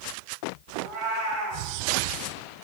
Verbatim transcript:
(no speech)